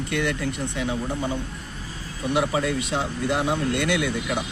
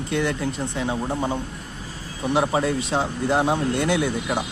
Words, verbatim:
ఇంకేదే tensions అయినా కూడా మనం తొందరపడే విష విధానం లేనే లేదు ఎక్కడ.